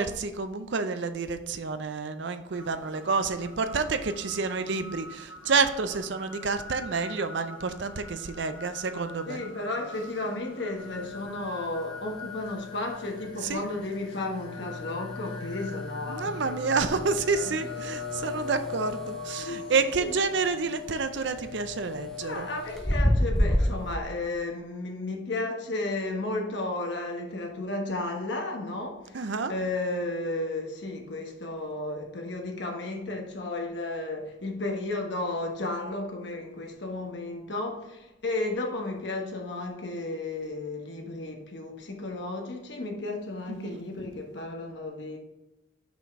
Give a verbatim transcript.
comunque nella direzione, no, in cui vanno le cose. L'importante è che ci siano i libri, certo se sono di carta è meglio, ma l'importante è che si legga, secondo me. Sì, però effettivamente sono, occupano spazio, tipo sì. Quando devi fare un trasloco pesano. Mamma mia, sì sì, sono d'accordo. E che genere di letteratura ti piace leggere? A me piace, beh, insomma, eh, mi, mi piace molto la letteratura gialla, no? Uh-huh. Eh, sì, questo periodicamente c'ho il, il periodo giallo come in questo momento, e dopo mi piacciono anche libri più psicologici, mi piacciono anche i libri che parlano di